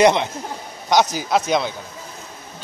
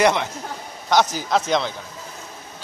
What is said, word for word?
这样吧，他是他这样吧。